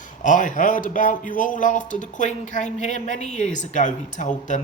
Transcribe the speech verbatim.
"I heard about you all after the Queen came here many years ago," he told them.